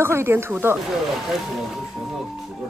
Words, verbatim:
最后一点土豆。这个开始了，我就学会土豆。